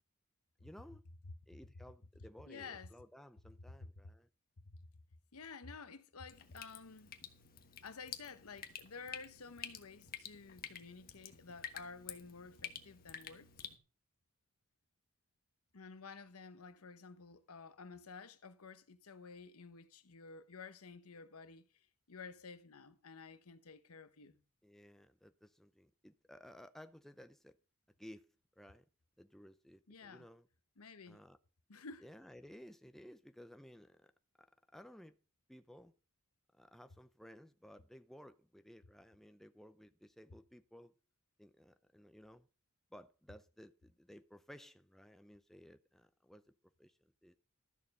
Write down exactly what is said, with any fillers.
You know, it helps the body Yes. slow down sometimes, right? Yeah, no, it's like um as I said, like there are so many ways to communicate that are way more effective than words. And one of them, like for example, uh, a massage. Of course, it's a way in which you're you are saying to your body, "You are safe now, and I can take care of you." Yeah, that, that's something. It I, I I could say that it's a, a gift, right? That you receive because you Yeah, know, maybe. uh, yeah, it is. It is because I mean, uh, I I don't meet people. uh, I have some friends, but they work with it, right? I mean, they work with disabled people, thing, uh, and you know, but that's the, the their profession, right? I mean, say it. Uh, what's the profession?